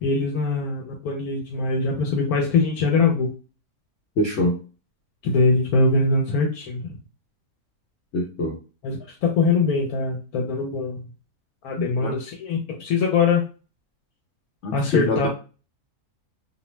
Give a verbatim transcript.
eles na, na planilha de maio já pra saber quais que a gente já gravou. Fechou. Que daí a gente vai organizando certinho. Fechou. Mas acho que tá correndo bem, tá, tá dando bom. A demanda, sim, hein? Eu preciso agora acho acertar.